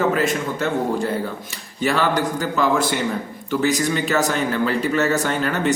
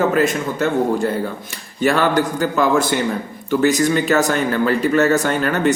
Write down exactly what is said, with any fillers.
Operation होता है वो हो जाएगा। यहाँ आप देख सकते हैं पावर सेम है, तो बेसिस में क्या साइन है, मल्टीप्लाई का साइन है ना,